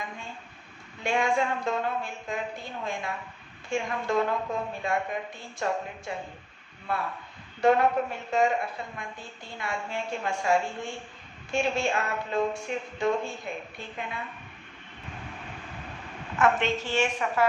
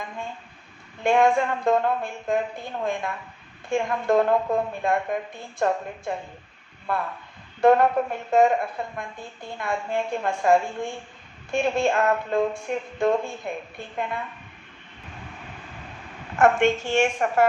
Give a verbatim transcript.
हैं, लिहाजा हम दोनों मिलकर तीन हुए ना, फिर हम दोनों को मिलाकर तीन चॉकलेट चाहिए। माँ, दोनों को मिलकर अक्लमंदी तीन आदमियों की मसावी हुई, फिर भी आप लोग सिर्फ दो ही है, ठीक है ना। अब देखिए सफ़ा